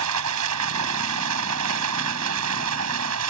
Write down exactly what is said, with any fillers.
(no speech)